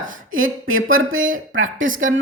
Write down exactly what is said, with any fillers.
एक पेपर पे प्रैक्टिस करना